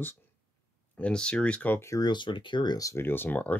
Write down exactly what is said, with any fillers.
in a series called Curios for the Curious, videos on my art